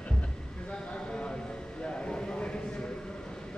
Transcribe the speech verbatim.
uh, yeah.